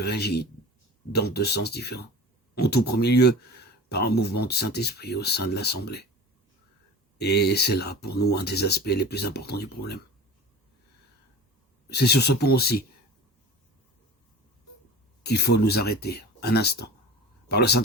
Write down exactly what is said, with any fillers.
réagit dans deux sens différents. En tout premier lieu, par un mouvement du Saint-Esprit au sein de l'Assemblée. Et c'est là, pour nous, un des aspects les plus importants du problème. C'est sur ce point aussi qu'il faut nous arrêter un instant. Par le Saint